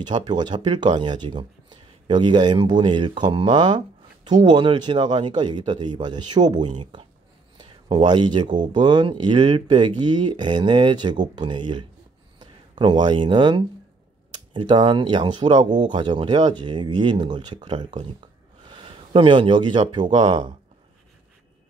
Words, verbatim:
좌표가 잡힐 거 아니야 지금. 여기가 n분의 일, 두 원을 지나가니까 여기다 대입하자. 쉬워 보이니까. y제곱은 일 빼기 n의 제곱분의 일. 그럼 y는 일단 양수라고 가정을 해야지. 위에 있는 걸 체크를 할 거니까. 그러면 여기 좌표가